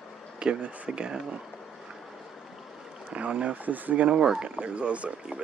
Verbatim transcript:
Give us a go. I don't know if this is gonna work. And there's also even